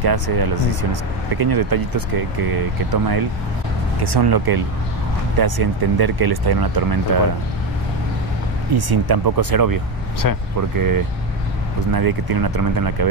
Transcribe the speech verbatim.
que hace, a las decisiones, pequeños detallitos que, que, que toma él, que son lo que él te hace entender que él está en una tormenta, bueno, y sin tampoco ser obvio. Sí. Porque pues nadie que tiene una tormenta en la cabeza